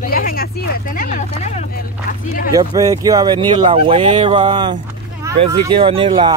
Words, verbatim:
Viajen así, tenémoslo, tenémoslo. Así. Yo pensé que iba a venir la hueva, pensé que iba a venir la